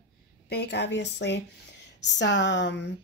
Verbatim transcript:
bake, obviously. Some